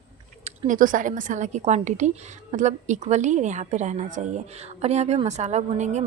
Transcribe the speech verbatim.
नहीं तो सारे मसाला की क्वांटिटी मतलब इक्वली यहाँ पे रहना चाहिए। और यहाँ पे मसाला भुनेंगे।